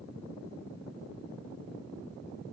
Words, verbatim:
(no speech)